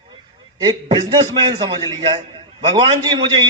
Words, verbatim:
एक बिजनेसमैन समझ लिया है। भगवान जी मुझे